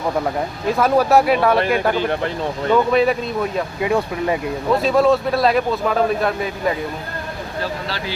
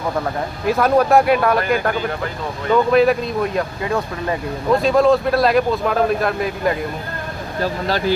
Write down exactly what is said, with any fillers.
पता लगा ये सानू अद्धा घंटा घंटा नौ बजे के करीब हुई है। किहड़े हॉस्पिटल लैके? वो सिविल हॉस्पिटल लैके पोस्टमार्टम ਲਈ ਸਾਡੇ ਮੇ ਵੀ ਲੈ ਗਏ ਉਹਨੂੰ। बंदा ठीक